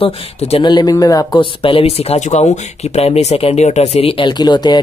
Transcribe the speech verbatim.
तो general naming में मैं आपको पहले भी सिखा चुका हूं कि प्राइमरी, सेकेंडरी और टर्शियरी एल्किल होते हैं।